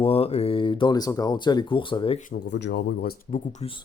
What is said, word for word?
Moi, et dans les cent quarante, il y a les courses avec. Donc en fait, généralement, il me reste beaucoup plus